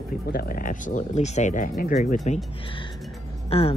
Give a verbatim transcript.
People that would absolutely say that and agree with me. Um,